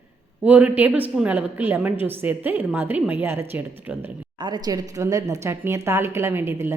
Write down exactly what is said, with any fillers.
ஒரு table spoon அளவுக்கு lemon juice சேர்த்து இது மாதிரி மைய அரைச்சி எடுத்துகிட்டு வந்துடுங்க. அரைச்சி எடுத்துகிட்டு வந்து இந்த சட்னியை தாளிக்கலாம் வேண்டியதில்லை.